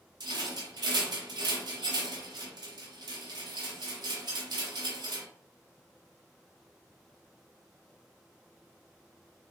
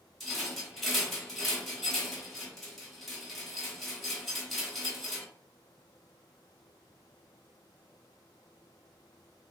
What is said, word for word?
(no speech)